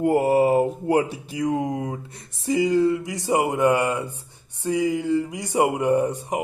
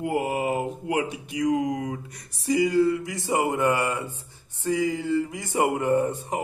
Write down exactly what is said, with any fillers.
Wow, what cute! Sylvisaurus! Sylvisaurus! How